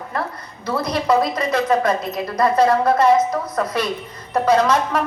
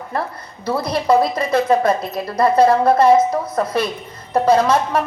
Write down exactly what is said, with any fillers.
दूध हे पवित्रतेचं प्रतीक आहे. दुधाचा रंग काय असतो? सफेद. तर परमात्मा